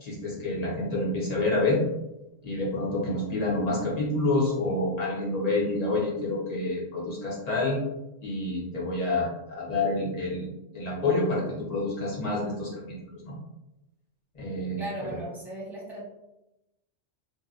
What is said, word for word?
chistes que la gente lo empiece a ver, a ver, y de pronto que nos pidan o más capítulos o alguien lo ve y diga, oye, quiero que produzcas tal y te voy a, a dar el, el- el apoyo para que tú produzcas más de estos capítulos, ¿no? Eh, Claro, pero bueno, esa es la estrategia